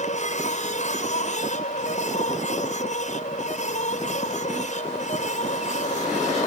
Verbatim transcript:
(no speech)